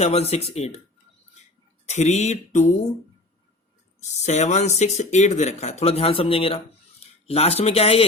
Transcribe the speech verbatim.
Seven six eight, three to seven six eight दे रखा है, थोड़ा ध्यान समझेंगे। लास्ट में क्या है ये